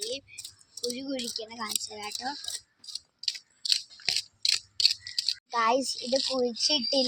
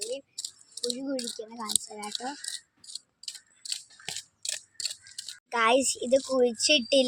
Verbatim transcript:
കുഴി കുഴിക്കുന്ന കാണിച്ചു തരാം കേട്ടോ ഗായ്സ്. ഇത് കുഴിച്ചിട്ടില്ല,